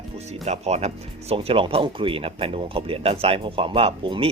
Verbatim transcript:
ภูสีตาพรครับทรงฉลองพระองค์กรีนะภายในวงขอบเหรียญด้านซ้ายข้อความว่าภูมิ